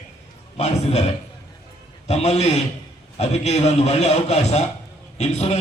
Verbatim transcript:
ಮಾಡಿಸಿದ್ದಾರೆ ತಮ್ಮಲ್ಲಿ. ಅದಕ್ಕೆ ಇದೊಂದು ಒಳ್ಳೆ ಅವಕಾಶ. ಇನ್ಸೂರೆನ್ಸ್